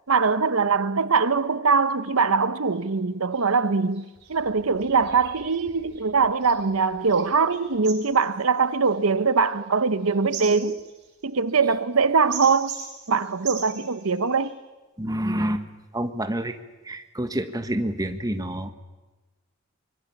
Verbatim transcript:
Mà tớ thật là làm khách sạn lương không cao, trừ khi bạn là ông chủ thì tớ không nói làm gì. Nhưng mà tớ thấy kiểu đi làm ca sĩ với cả đi làm à, kiểu hát ý, thì nhiều khi bạn sẽ là ca sĩ nổi tiếng rồi bạn có thể được nhiều người biết đến, thì kiếm tiền nó cũng dễ dàng hơn. Bạn có kiểu ca sĩ nổi tiếng không đấy? Ừm, không bạn ơi, câu chuyện ca sĩ nổi tiếng thì nó